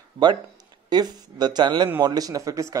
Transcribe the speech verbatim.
But if the channel length modulation effect is